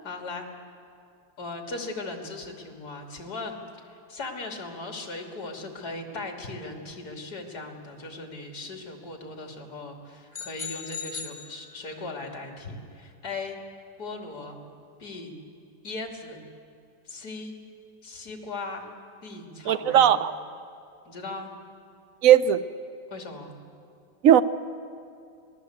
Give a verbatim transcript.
啊，来，呃，这是一个冷知识题目啊，请问下面什么水果是可以代替人体的血浆的？就是你失血过多的时候，可以用这些水水果来代替。A. 菠萝 B. 椰子 C. 西瓜 D. 草莓。我知道。你知道？椰子。为什么？有。